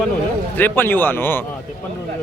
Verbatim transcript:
ત્રેપન યુવાનો